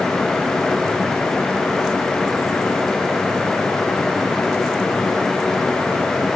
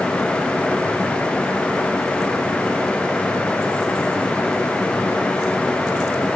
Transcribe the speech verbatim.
(no speech)